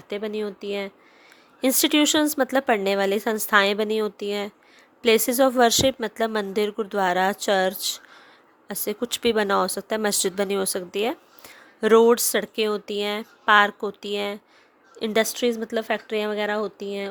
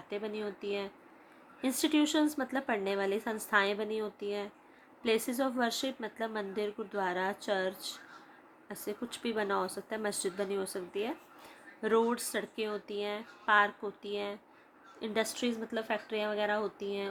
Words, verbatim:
बनी होती हैं। इंस्टीट्यूशंस मतलब पढ़ने वाली संस्थाएं बनी होती हैं। प्लेसेस ऑफ वर्शिप मतलब मंदिर, गुरुद्वारा, चर्च, ऐसे कुछ भी बना हो सकता है, मस्जिद बनी हो सकती है। रोड्स, सड़कें होती हैं। पार्क होती हैं। इंडस्ट्रीज़ मतलब फैक्ट्रियाँ वगैरह होती हैं।